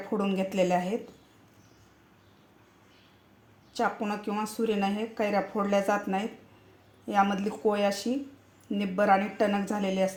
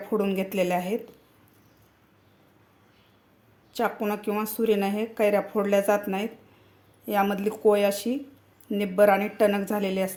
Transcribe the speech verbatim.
खोडून घेतलेल्या आहेत. चाकूनं किंवा सुरीनं हे कैऱ्या फोडल्या जात नाहीत. यामधली कोय अशी निब्बर आणि टणक झालेली असते.